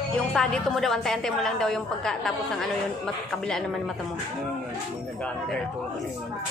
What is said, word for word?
Yung sa dito mo daw, antay-antay mo lang daw yung pagkatapos ng ano yun, kabila naman mata mo. Hmm, yung nag-ano ito kasi